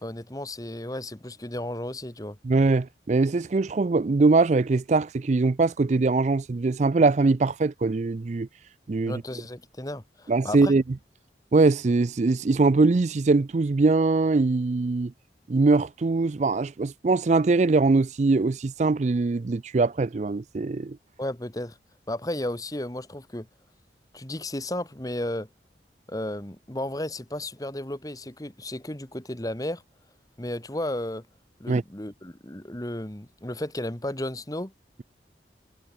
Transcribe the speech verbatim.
Honnêtement, c'est ouais, c'est plus que dérangeant aussi, tu vois. Ouais, mais c'est ce que je trouve dommage avec les Stark, c'est qu'ils n'ont pas ce côté dérangeant. C'est c'est un peu la famille parfaite, quoi, du, du, du, Ouais, du- toi, c'est ça qui t'énerve. bah, Bah, après, c'est, ouais, c'est, c'est- ils sont un peu lisses, ils s'aiment tous bien, ils, ils meurent tous. Enfin, je, je pense que c'est l'intérêt de les rendre aussi, aussi simples et de les tuer après, tu vois. Mais c'est... ouais, peut-être. Bah, après, il y a aussi, euh, moi, je trouve que tu dis que c'est simple, mais euh, euh, bon, en vrai, c'est pas super développé. C'est que, c'est que du côté de la mère. Mais euh, tu vois, euh, le, Oui. le, le, le, le fait qu'elle aime pas Jon Snow.